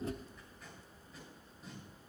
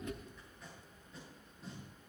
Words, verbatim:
(no speech)